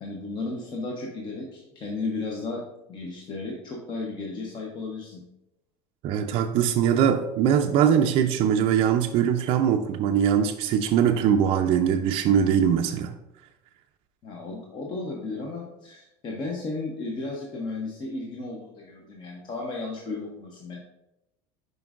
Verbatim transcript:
Hani, bunların üstüne daha çok giderek, kendini biraz daha geliştirerek çok daha iyi bir geleceğe sahip olabilirsin. Evet, haklısın. Ya da ben bazen de şey düşünüyorum, acaba yanlış bölüm falan mı okudum? Hani yanlış bir seçimden ötürü mü bu haldeyim diye düşünmüyor değilim mesela. Ha, o, o da olabilir ama ya ben senin e, birazcık da mühendisliğe ilgin olduğunu da gördüm yani. Tamamen yanlış bölüm okumuyorsun.